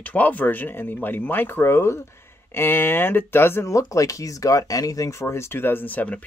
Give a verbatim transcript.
twelve version and the Mighty Micros, and it doesn't look like he's got anything for his two thousand seven appearance.